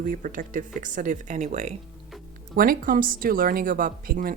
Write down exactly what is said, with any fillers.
U V protective fixative anyway. When it comes to learning about pigment